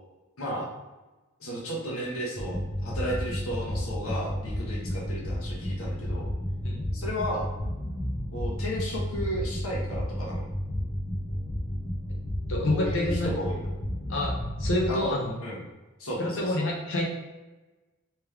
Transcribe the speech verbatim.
まあ、そのちょっと年齢層、働いてる人の層がリンクドイン使ってるって話を聞いたんだけど、うん、それはこう転職したいからとかなの？えっと、どういう人が多いの？あ、そういうことあの、うん、そうプラットフォームに入